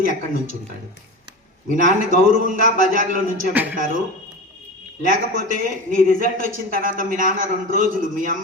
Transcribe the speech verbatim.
ఎక్కడి నుంచి ఉంటాడు? మీ నాన్న గౌరవంగా బజార్లో నుంచో పెడతారు, లేకపోతే నీ రిజల్ట్ వచ్చిన తర్వాత మీ నాన్న రెండు రోజులు మీ అమ్మ